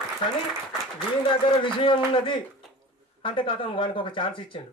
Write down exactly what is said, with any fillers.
కానీ దీని దగ్గర విజయం ఉన్నది అంటే కథం వానికి ఒక ఛాన్స్ ఇచ్చిండు.